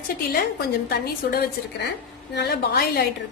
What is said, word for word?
சட்டியில கொஞ்சம் தண்ணி சுட வச்சிருக்கிறேன். நல்லா பாயில் ஆயிட்டு இருக்கு.